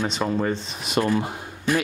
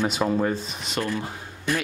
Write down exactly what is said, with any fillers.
This one with some